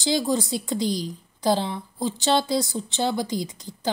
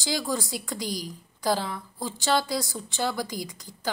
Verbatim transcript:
ਛੇ ਗੁਰਸਿੱਖ ਦੀ ਤਰ੍ਹਾਂ ਉੱਚਾ ਤੇ ਸੁੱਚਾ ਬਤੀਤ ਕੀਤਾ।